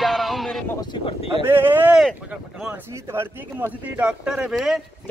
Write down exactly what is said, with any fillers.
जा रहा हूँ, मेरी मौसी भर्ती है। अबे मौसी भर्ती है कि मौसी तेरी डॉक्टर है बे।